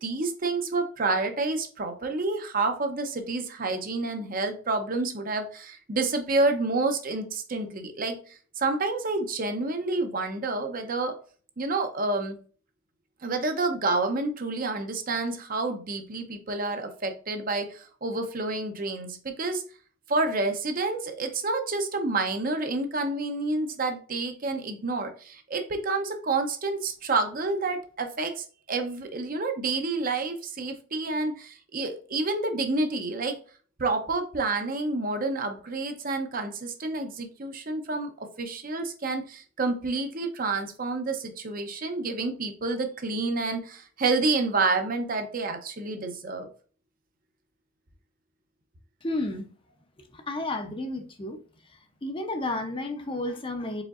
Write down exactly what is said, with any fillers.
these things were prioritized properly, half of the city's hygiene and health problems would have disappeared most instantly. Like, sometimes I genuinely wonder whether, you know, um, whether the government truly understands how deeply people are affected by overflowing drains, because for residents it's not just a minor inconvenience that they can ignore. It becomes a constant struggle that affects every, you know, daily life, safety, and e- even the dignity. Like, proper planning, modern upgrades, and consistent execution from officials can completely transform the situation, giving people the clean and healthy environment that they actually deserve. Hmm, I agree with you. Even the government holds a